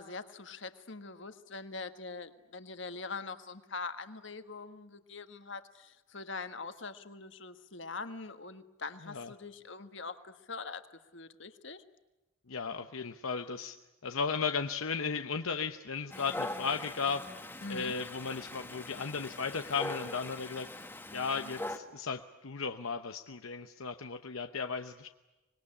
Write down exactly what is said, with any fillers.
sehr zu schätzen gewusst, wenn der dir wenn dir der Lehrer noch so 'n paar Anregungen gegeben hat für dein außerschulisches Lernen und dann hast du Ja. dich irgendwie auch gefördert gefühlt, richtig? Ja, auf jeden Fall. Das das war auch immer ganz schön im Unterricht, wenn's grad 'ne Frage gab, Mhm. äh, wo man nicht wa wo die anderen nicht weiterkamen und dann hat er gesagt: „Ja, jetzt sag du doch mal, was du denkst“, so nach dem Motto: „Ja, der weiß es besch“